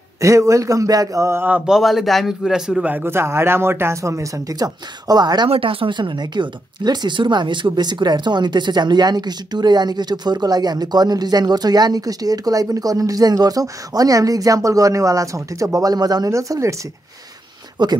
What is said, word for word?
हे welcome back. बबाले दामी कुरा सुरु भएको छ हाडामर ट्रान्सफर्मेसन, ठीक छ। अब हाडामर ट्रान्सफर्मेसन भने के हो त? लेट्स सी, सुरुमा हामी यसको बेसिक कुरा हेर्छौँ अनि त्यसपछि हामीले यानिक equal to to raw Yanik equal to four को लागि हामीले कर्नेल डिजाइन गर्छौँ, यानिक इक्वल टू एट को लागि पनि कर्नेल डिजाइन गर्छौँ अनि हामीले इक्जाम्पल गर्नेवाला छौँ, ठीक छ। बबाले मजा आउने रहेछ। Let's see. ओके,